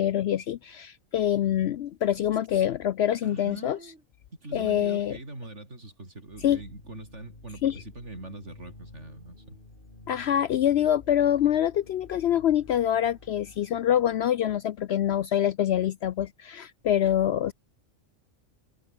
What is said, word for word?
y así, em, pero así como que rockeros intensos. Ah, entonces de repente ok, Eh, la moderato en sus conciertos, sí, en- cuando están, cuando sí, participan en bandas de rock, o sea, o sea, ajá, y yo digo, pero Moderote tiene canciones bonitas, de ahora que si son rock o no, yo no sé porque no soy la especialista, pues, pero